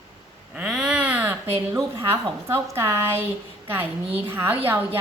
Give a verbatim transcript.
อ่าเป็นรูปเท้าของเจ้าไก่ไก่มีเท้ายาว